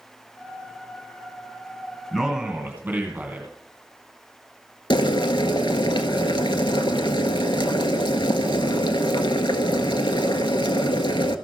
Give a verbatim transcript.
No, no, no, no ti previ pare.